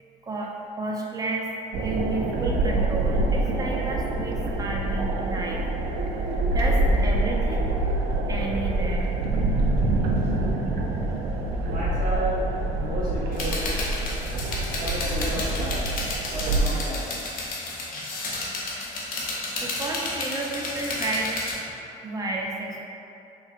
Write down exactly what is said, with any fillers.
co- costless give me full control. It's like a Swiss Army knife, does everything anywhere. Macs are more secure for a short time, for a long time. Because fear will drive viruses